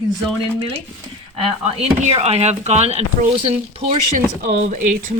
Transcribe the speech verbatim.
zone in, Millie. Uh, in here I have gone and frozen portions of a tomato